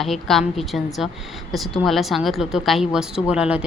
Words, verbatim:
आहे काम किचनचं. जसं तुम्हाला सांगितलं होतं काही वस्तू बोलावल्या होत्या